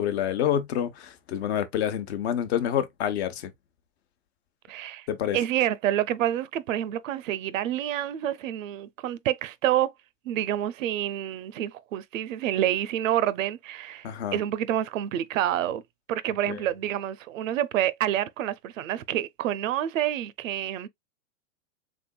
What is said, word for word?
sobre la del otro, entonces van a haber peleas entre humanos, entonces mejor aliarse, ¿te Es parece? cierto, lo que pasa es que, por ejemplo, conseguir alianzas en un contexto, digamos, sin, sin justicia, sin ley, sin orden, es Ajá, un poquito más complicado. Porque, por ejemplo, ok. digamos, uno se puede aliar con las personas que conoce y que